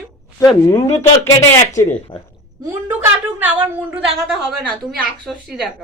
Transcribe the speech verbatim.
মুন্ডু তোর কেটে যাচ্ছে রে। মুন্ডু কাটুক না, আমার মুন্ডু দেখাতে হবে না, তুমি আকষষ্ঠী দেখো।